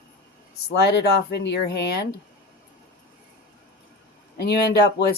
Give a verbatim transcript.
slide it off into your hand, and you end up with